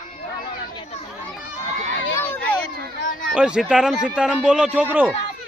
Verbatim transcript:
ઓય સીતારામ સીતારામ બોલો છોકરો.